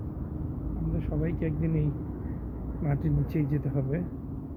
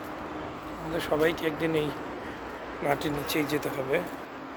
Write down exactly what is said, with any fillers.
আমাদের সবাইকে একদিন এই মাটির নিচেই যেতে হবে।